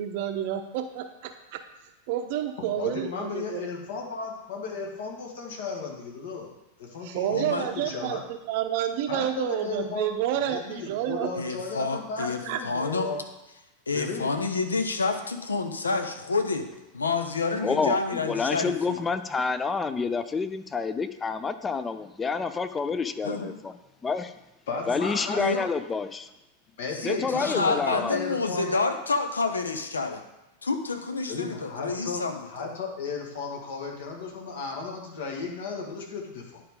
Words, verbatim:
گفتم کامل من به یه عرفان من به عرفان گفتم شهروندی دو عرفان والا بچه شهروندی قرار آورده بگار اتیجای عرفان یه دیک رفت تو کنسش خوده مازیاره بلند شد گفت من تنها هم یه دفعه دیدیم ته دک احمد تنها موند یه نفر کاورش کردم عرفان ولی هیچ رای نداد باش سه تا رای بود احمد موزه‌دار تا کاورش کردم توپ تکونش نمیداد حتی عرفان رو کاور کردن داشت من احمد من تو رای یک نداد داشت بیا تو دفاع